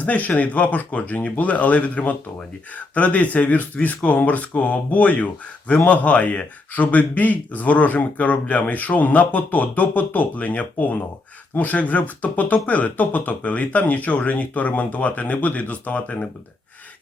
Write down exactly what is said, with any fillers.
Знищені два пошкоджені були, але відремонтовані. Традиція військово-морського бою вимагає, щоб бій з ворожими кораблями йшов на потоп, до потоплення повного. Тому що як вже потопили, то потопили. І там нічого вже ніхто ремонтувати не буде і доставати не буде.